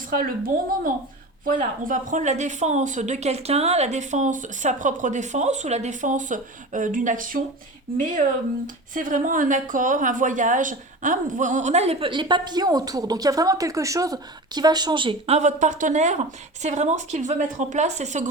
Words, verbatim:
sera le bon moment. Voilà, on va prendre la défense de quelqu'un, la défense, sa propre défense ou la défense euh, d'une action. Mais euh, c'est vraiment un accord, un voyage. Hein, on a les, les papillons autour, donc il y a vraiment quelque chose qui va changer. Hein, votre partenaire, c'est vraiment ce qu'il veut mettre en place, c'est ce